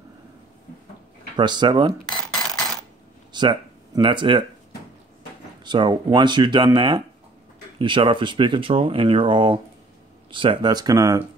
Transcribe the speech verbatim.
Press seven, set, and that's it. So once you've done that, you shut off your speed control and you're all set. That's gonna